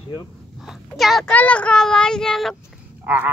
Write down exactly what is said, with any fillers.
Siap. Kalau kawan jangan